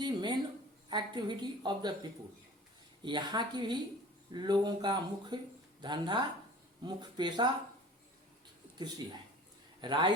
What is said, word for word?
The main activity of the people, यहाँ की भी लोगों का मुख्य धंधा, मुख्य पेशा कृषि है। राइस